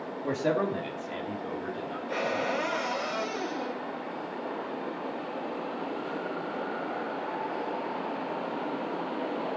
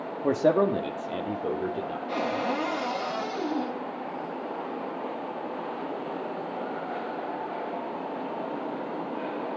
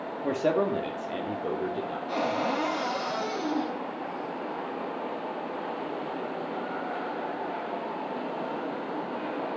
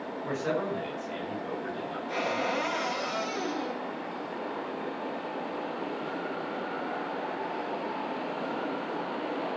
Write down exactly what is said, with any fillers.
For several minutes, Andy Bogert did not respond.